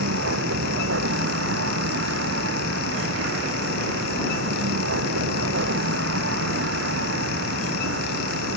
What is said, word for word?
(no speech)